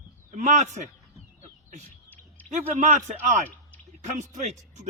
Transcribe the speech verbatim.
Matse. If the matse eye comes straight to the